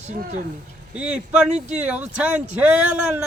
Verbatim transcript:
ఇప్పటి నుంచి వ్యవసాయం చేయాలన్న